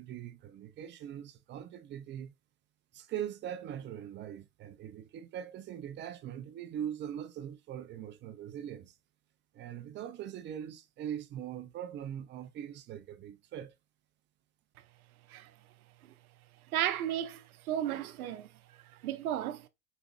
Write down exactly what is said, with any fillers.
communications, accountability, skills that matter in life. And if we keep practicing detachment, we lose the muscle for emotional resilience. And without resilience, any small problem uh, feels like a big threat. That makes so much sense because